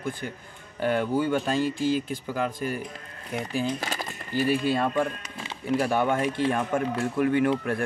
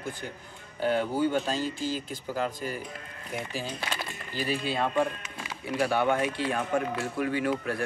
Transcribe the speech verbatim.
कुछ वो भी बताएंगे कि ये किस प्रकार से कहते हैं। ये देखिए यहाँ पर इनका दावा है कि यहाँ पर बिल्कुल भी नो प्रेशर